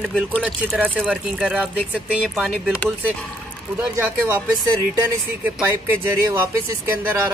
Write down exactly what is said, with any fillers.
बिल्कुल अच्छी तरह से वर्किंग कर रहा है। आप देख सकते हैं ये पानी बिल्कुल से उधर जाके वापस से रिटर्न इसी के पाइप के जरिए वापस इसके अंदर आ रहा है।